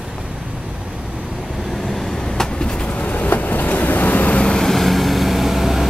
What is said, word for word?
(no speech)